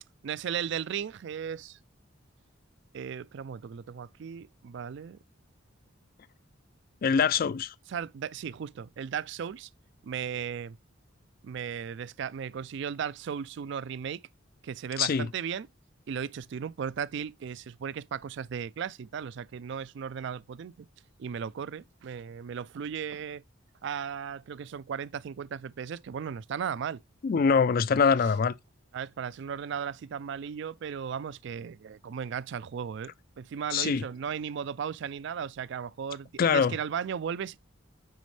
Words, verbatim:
No es el Elden Ring, es... Eh, espera un momento que lo tengo aquí. Vale. El Dark Souls. Sí, justo. El Dark Souls me... Me, me consiguió el Dark Souls uno Remake, que se ve bastante sí. bien. Y lo he dicho, estoy en un portátil que se supone que es para cosas de clase y tal. O sea que no es un ordenador potente. Y me lo corre. Me, me lo fluye a... Creo que son cuarenta a cincuenta F P S. Que bueno, no está nada mal. No, no está nada, nada mal. ¿Sabes? Para ser un ordenador así tan malillo. Pero vamos, que, que como engancha el juego, ¿eh? Encima lo sí. he dicho, no hay ni modo pausa ni nada. O sea que a lo mejor claro. tienes que ir al baño, vuelves...